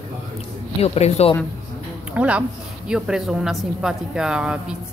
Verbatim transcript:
Io ho preso, oh là, io ho preso una simpatica pizza